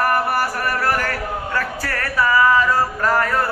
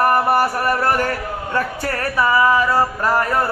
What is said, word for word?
Rachetaaro prayo